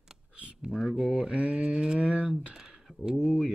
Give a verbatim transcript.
Smeargle and oh yeah.